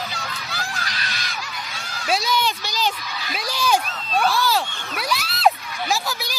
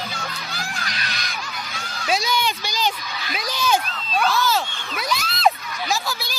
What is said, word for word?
Bilis! Bilis! Bilis! Oh! Bilis! Naku, bilis!